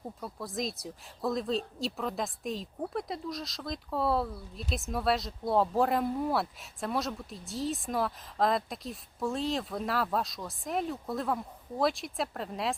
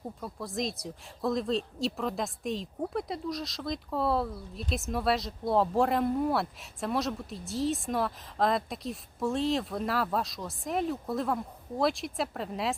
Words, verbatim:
пропозицію, коли ви і продасте, і купите дуже швидко якесь нове житло або ремонт. Це може бути дійсно такий вплив на вашу оселю, коли вам хочеться привнести